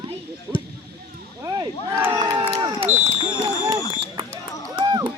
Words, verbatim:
เฮ้ย